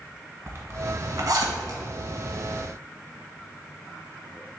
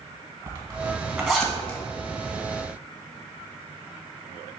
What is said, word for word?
(no speech)